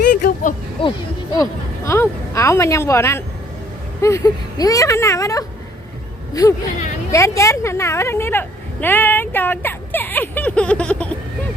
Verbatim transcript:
นี่คือโอ้โอ้โอ้เอาเอามันยังบ่นั่นยิ้มหันหน้ามาดูเจนเจนหันหน้ามาทางนี้ลูกหนึ่งสองสาม